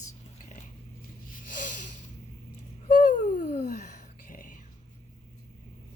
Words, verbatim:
Okay. Whew. Okay.